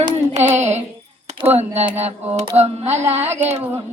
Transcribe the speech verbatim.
ఉండే కొందన కోపం అలాగే ఉండే